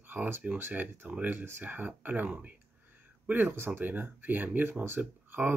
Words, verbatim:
خاص بمساعدة التمريض للصحة العمومية. ولاية القسنطينة فيها مئة منصب خاص